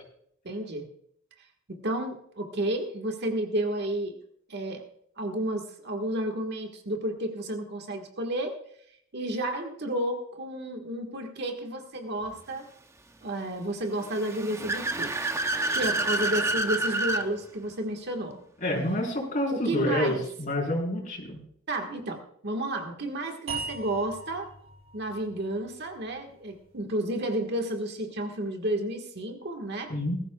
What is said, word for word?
Entendi. Então, ok, você me deu aí, eh, algumas alguns argumentos do porquê que você não consegue escolher, e já entrou com um porquê que você gosta, eh, você gosta da Vingança dos Schultz, que é por causa desses desses duelos que você mencionou. É, não é só por causa O dos que duelos, mais? mas é um motivo. Tá, então, vamos lá. O que mais que você gosta na Vingança, né? É, inclusive, A Vingança do Sith é um filme de dois mil e cinco, né? Sim.